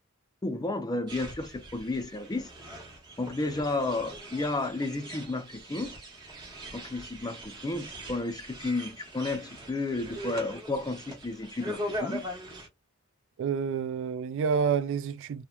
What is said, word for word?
pour vendre, euh, bien sûr, ses produits et services. Donc déjà, il y a les études marketing. Donc les études marketing, est-ce que tu, tu connais un petit peu de quoi, en quoi consistent les études marketing? Euh, Il y a les études